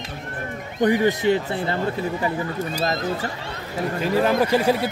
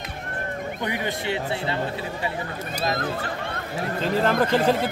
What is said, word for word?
पहिलो सेट चाहिँ राम्रो खेलेको कालीगण्डकी भन्नुभएको छ। राम्रो खेल खेल